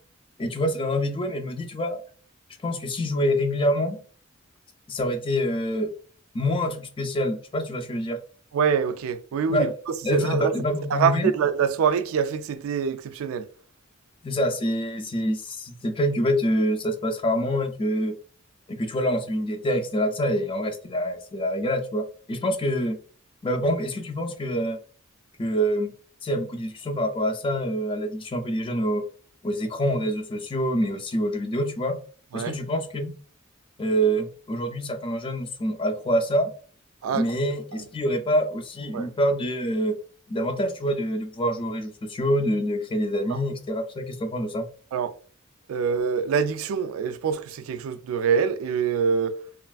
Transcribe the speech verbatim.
Et tu vois, ça donne envie de jouer, mais je me dis, tu vois, je pense que si je jouais régulièrement, ça aurait été euh, moins un truc spécial. Je sais pas si tu vois ce que je veux dire. Ouais, OK. Oui, oui. Ouais, Toi, C'est là, tu la, t'as pas, t'as pas c'est la beaucoup rareté de joué. la, de la soirée qui a fait que c'était exceptionnel. C'est ça, c'est c'est c'est le fait que en fait, euh, ça se passe rarement et que et que tu vois là on s'est mis une déterre et cetera de ça et en vrai c'était la c'était la régalade, tu vois. Et je pense que bah bon, est-ce que tu penses que euh, que euh, tu sais il y a beaucoup de discussions par rapport à ça, euh, à l'addiction un peu des jeunes aux, aux écrans, aux réseaux sociaux, mais aussi aux jeux vidéo, tu vois. Est-ce que Ouais. tu penses que euh, aujourd'hui certains jeunes sont accros à ça, Ah, mais est-ce qu'il n'y aurait pas aussi ouais. une part de euh, d'avantage, tu vois, de, de pouvoir jouer aux réseaux sociaux, de, de créer des amis, et cetera. Tout ça, qu'est-ce que tu en penses de ça? Alors, euh, l'addiction, et je pense que c'est quelque chose de réel. Et euh,